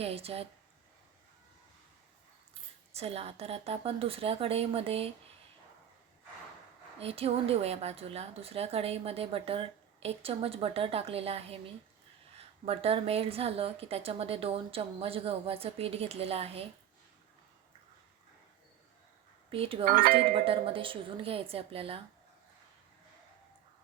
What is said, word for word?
घ्यायच्या आहेत. चला तर आता आपण दुसऱ्या कढईमध्ये हे ठेवून देऊया बाजूला. दुसऱ्या कढईमध्ये बटर एक चम्मच बटर टाकलेलं आहे मी. बटर मेल्ट झालं की त्याच्यामध्ये दोन चम्मच गव्हाचं पीठ घेतलेलं आहे. पीठ व्यवस्थित बटरमध्ये शिजून घ्यायचं आपल्याला.